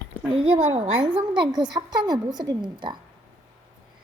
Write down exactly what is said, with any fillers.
이게 바로 완성된 그 사탕의 모습입니다.